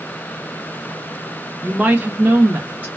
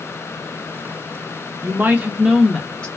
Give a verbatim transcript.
You might have known that.